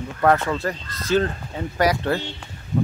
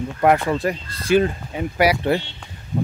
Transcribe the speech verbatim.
Parcel चाहिँ sealed end packed है।